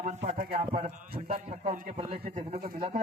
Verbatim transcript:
अमन पाठक यहाँ पर सुंदर छक्का उनके बल्ले से देखने को मिला था।